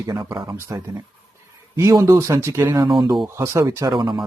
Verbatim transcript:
ಪ್ರಾರಂಭಿಸ್ತಾ ಇದ್ದೇನೆ. ಈ ಒಂದು ಸಂಚಿಕೆಯಲ್ಲಿ ನಾನು ಒಂದು ಹೊಸ ವಿಚಾರವನ್ನು